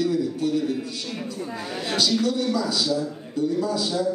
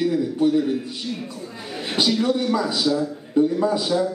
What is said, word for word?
Viene después del veinticinco. Si lo de Massa, lo de Massa